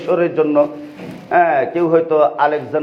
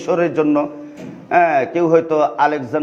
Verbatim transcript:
ঈশ্বরের জন্য, হ্যাঁ কেউ হয়তো আলেকজান্ডার